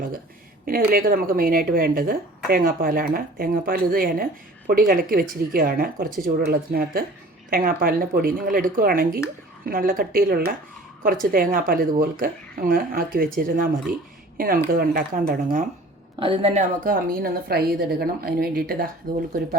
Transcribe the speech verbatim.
മുളക്. പിന്നെ ഇതിലേക്ക് നമുക്ക് മെയിനായിട്ട് വേണ്ടത് തേങ്ങാപ്പാലാണ്. തേങ്ങാപ്പാൽ ഇത് ഞാൻ പൊടി കലക്കി വെച്ചിരിക്കുകയാണ്. കുറച്ച് ചൂടുവെള്ളത്തിനകത്ത് തേങ്ങാപ്പാലിൻ്റെ പൊടി നിങ്ങൾ എടുക്കുകയാണെങ്കിൽ നല്ല കട്ടിയിലുള്ള കുറച്ച് തേങ്ങാപ്പാൽ ഇതുപോലക്ക് അങ്ങ് ആക്കി വെച്ചിരുന്നാൽ മതി. ഇനി നമുക്കത് ഉണ്ടാക്കാൻ തുടങ്ങാം. ആദ്യം തന്നെ നമുക്ക് ആ മീനൊന്ന് ഫ്രൈ ചെയ്തെടുക്കണം. അതിന് വേണ്ടിയിട്ട് ഇതാ ഇതുപോലൊരു